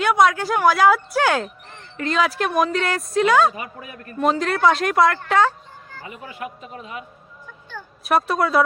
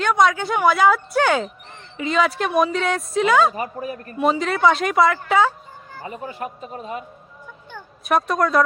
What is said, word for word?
Rio পার্কে এসে মজা হচ্ছে। রিও আজকে মন্দিরে এসেছিল, মন্দিরের পাশেই পার্কটা। ভালো করে শক্ত করে ধর, শক্ত করে ধর।